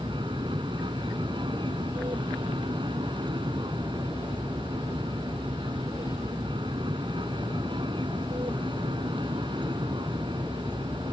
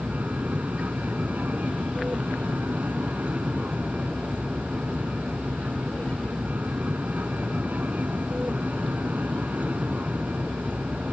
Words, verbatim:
(no speech)